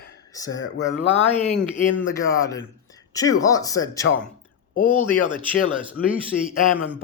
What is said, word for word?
So we're lying in the garden. Too hot, said Tom. All the other chillers, Lucy, Em and